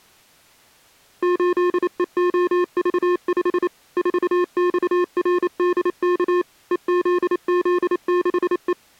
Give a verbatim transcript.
(no speech)